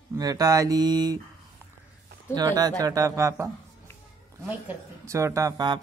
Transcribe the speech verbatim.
बेटा अली, छोटा छोटा पापा, छोटा पापा।